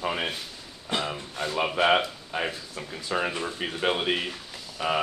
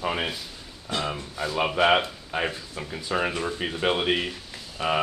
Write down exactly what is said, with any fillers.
component. Um, I love that. I have some concerns over feasibility. Uh,